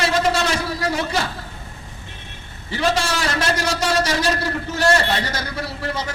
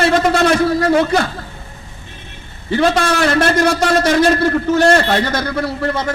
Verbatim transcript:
ഇരുപത്തെട്ടാം പ്രാവശ്യം നിങ്ങൾ നോക്കുക. ഇരുപത്തി ആറ് രണ്ടായിരത്തി ഇരുപത്തി ആറിലെ തെരഞ്ഞെടുപ്പിന് കിട്ടൂലേ? കഴിഞ്ഞ തെരഞ്ഞെടുപ്പിന് മുമ്പിൽ പറഞ്ഞ